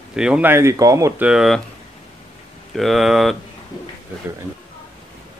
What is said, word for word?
Thì hôm nay thì có một uh, uh,